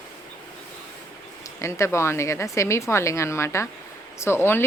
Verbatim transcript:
ఎంత బాగుంది కదా, సెమీ ఫాలింగ్ అనమాట. So only